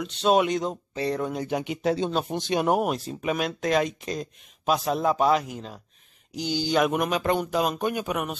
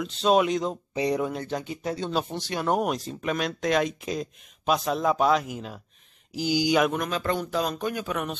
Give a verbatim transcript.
sólido, pero en el Yankee Stadium no funcionó y simplemente hay que pasar la página. Y algunos me preguntaban, coño, pero no